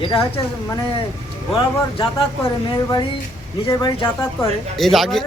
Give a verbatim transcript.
এটা হচ্ছে মানে বরাবর যাতায়াত করে মেয়ের বাড়ি নিজের বাড়ি যাতায়াত করে। এর আগে